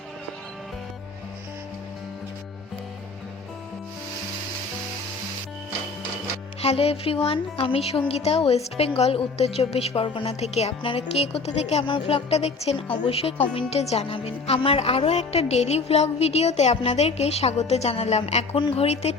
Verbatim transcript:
Hello everyone, আমি Sangeeta West Bengal উত্তর চব্বিশ পরগনা থেকে। আপনারা কে কোথা থেকে আমার ব্লগটা দেখছেন অবশ্যই কমেন্টে জানাবেন। আমার আরও একটা ডেলি ব্লগ ভিডিওতে আপনাদেরকে স্বাগত জানালাম। এখন ঘড়িতে